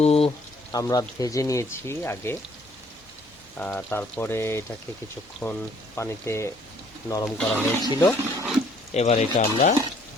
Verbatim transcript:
আমরা ভেজে নিয়েছি আগে, তারপরে এটাকে কিছুক্ষণ পানিতে নরম করা হয়েছিল। এবার এটা আমরা